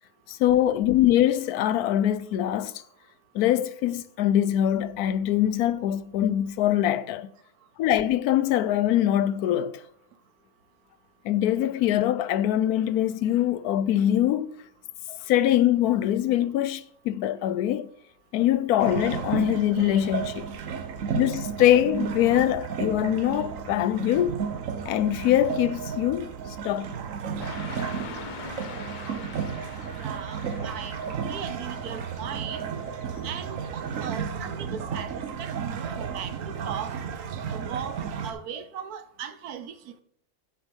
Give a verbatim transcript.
So your needs are always last, rest feels undeserved, and dreams are postponed for later. Life becomes survival, not growth. And there's a fear of abandonment where you uh, believe setting boundaries will push people away, and you tolerate unhealthy relationship. You stay where you are not valued, and fear keeps you stuck. Yeah, I totally agree with your point. And you know, uh, some people self-respect more time to talk, uh, walk away from an unhealthy situation